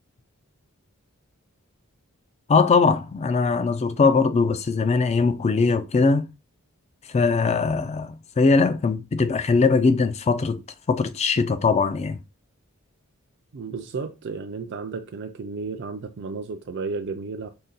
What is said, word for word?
اه طبعا، انا انا زرتها برضو بس زمان ايام الكليه وكده. ف... فهي لا كانت بتبقى خلابه جدا في فتره فتره الشتاء طبعا يعني. بالظبط، يعني انت عندك هناك النيل، عندك مناظر طبيعية جميلة.